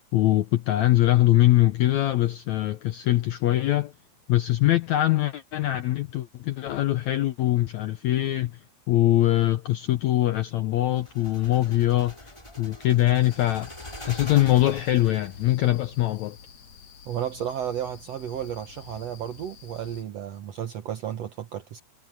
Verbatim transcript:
وكنت هنزل أخده منه كده، بس آه، كسلت شوية. بس سمعت عنه يعني على النت وكده، قالوا حلو ومش عارف إيه، وقصته عصابات ومافيا وكده يعني، فحسيت إن الموضوع حلو يعني، ممكن أبقى أسمعه برضه. هو انا بصراحه ليا واحد صاحبي هو اللي رشحه عليا برضو، وقال لي ده مسلسل كويس لو انت بتفكر تسمع.